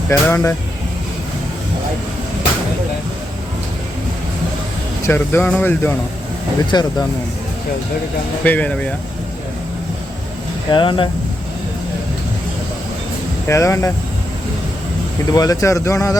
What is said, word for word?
ഏതാ വേണ്ടേ? ചെറുത് വേണോ വലുത് വേണോ? ഇത് ചെറുതാന്ന് തോന്നുന്നു. പേ വേല പയ്യ ഏതാ വേണ്ടേ? ഏതാ വേണ്ടേ? ഇതുപോലെ ചെറുത് വേണോ? അതാ